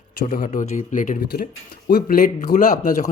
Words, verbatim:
ছোটোখাটো যে প্লেটের ভিতরে, ওই প্লেটগুলো আপনার যখন